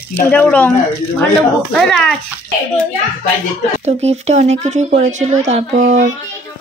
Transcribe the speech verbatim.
এটাও রং ভালো তো গিফটে অনেক কিছুই করেছিল। তারপর